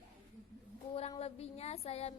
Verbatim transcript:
Kurang lebihnya saya